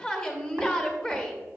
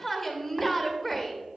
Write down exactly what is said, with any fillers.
I am not afraid.